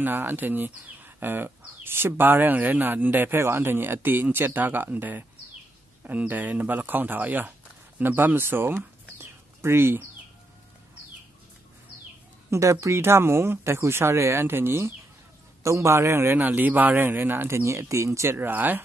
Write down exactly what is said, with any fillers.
na Anthony Shibarang Rena and the Peg Anthony at the Inchet Daga and the and the Nabala counter, yeah. Nabamso pre the pre tamu, the Hushare Anthony, Don't Barang Rena, Lee Barang Rena Anthony at the Inchet Rai.